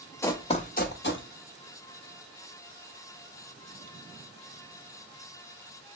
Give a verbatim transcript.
(no speech)